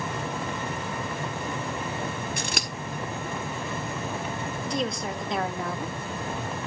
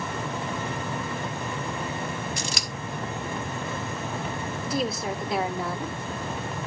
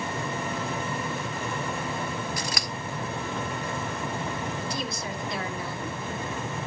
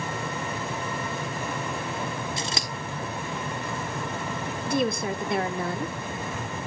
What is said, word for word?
Do you assert that there are none?